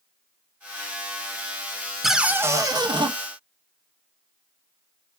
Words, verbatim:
(no speech)